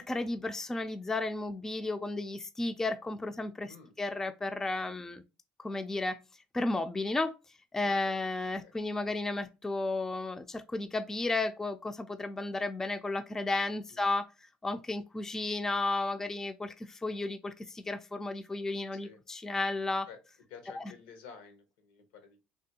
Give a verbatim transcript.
Cercare di personalizzare il mobilio con degli sticker, compro sempre Mh. sticker per, mhmm, come dire, per mobili, no, ehm, quindi magari ne metto cerco di capire co cosa potrebbe andare bene con la Mh. credenza o anche in cucina, magari qualche foglioli qualche sticker a forma di fogliolino di Sì. coccinella. Beh, ti piace anche il design, quindi mi pare di